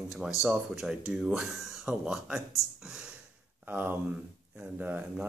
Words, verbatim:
to myself, which I do a lot, um, and uh, I'm not